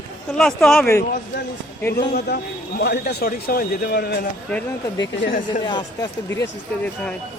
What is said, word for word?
তো লস তো হবে। এর জন্য মালটা সঠিক সময় যেতে পারবে না, এর জন্য তো দেখে আস্তে আস্তে ধীরে সুস্থে যেতে হয়।